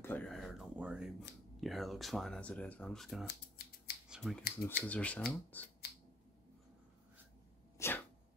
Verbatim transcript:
Cut your hair, don't worry. Your hair looks fine as it is. I'm just gonna start making some scissor sounds. Yeah,